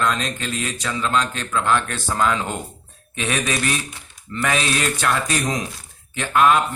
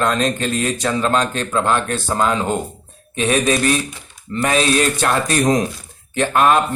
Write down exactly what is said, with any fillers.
कराने के लिए चंद्रमा के प्रभा के समान हो कि हे देवी, मैं ये चाहती हूँ कि आप